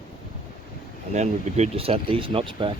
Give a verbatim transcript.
and then it would be good to set these nuts back.